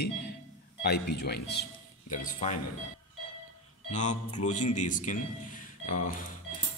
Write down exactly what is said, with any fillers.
I P joints, that is final. Now closing the skin, uh,